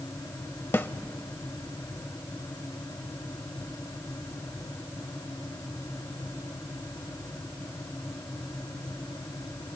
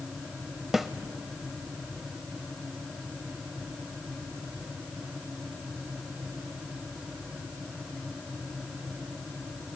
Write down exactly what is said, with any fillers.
(no speech)